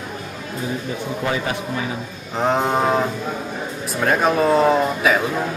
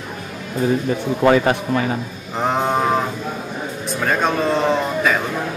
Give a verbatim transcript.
dari, dari segi kualitas permainan? Uh, sebenarnya kalau talent